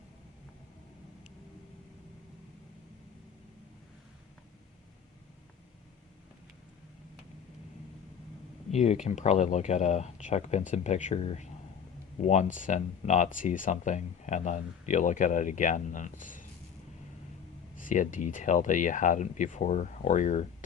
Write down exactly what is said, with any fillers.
You can probably look at a Chuck Vincent picture once and not see something, and then you look at it again and it's, see a detail that you hadn't before, or you're